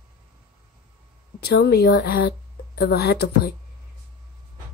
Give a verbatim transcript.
Tell me what had if I had to play.